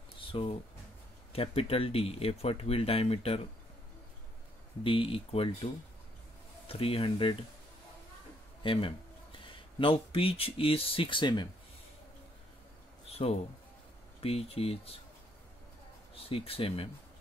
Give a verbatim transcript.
So capital D, effort wheel diameter D equal to three hundred millimeters. Now pitch is six millimeters. So pitch is six millimeters.